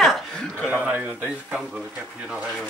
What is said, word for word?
Ja. Ik ga naar deze kant, want ik heb hier nog even...